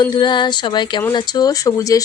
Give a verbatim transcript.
বন্ধুরা সবাই কেমন আছো? সবুজের